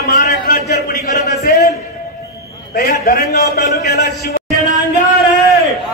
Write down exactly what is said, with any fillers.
महाराष्ट्रात जर कोणी करत असेल तर या धरणगाव तालुक्याला शिवसेना अंगार आहे।